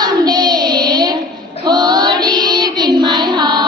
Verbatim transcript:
someday, hold deep in my heart.